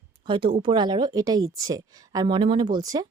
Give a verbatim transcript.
হয়তো উপরওয়ালারও এটাই ইচ্ছে, আর মনে মনে বলছে